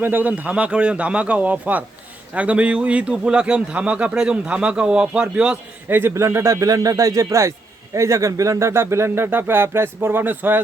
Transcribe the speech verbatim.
একদম ধামাকা ধামাকা অফার একদম ঈদ উপলক্ষে ধামাকা প্রাইস এবং ধামাকা অফার বিয়স। এই যে ব্লেন্ডারটা ব্লেন্ডারটা এই যে প্রাইস এই দেখেন ব্লেন্ডারটা ব্লেন্ডারটা প্রাইস পড়বে আপনার ছয়